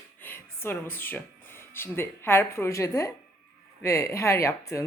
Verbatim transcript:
Sorumuz şu. Şimdi her projede ve her yaptığın